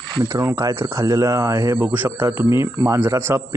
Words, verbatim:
मित्रांनो काय तर खाल्लेलं आहे बघू शकता तुम्ही मांजराचा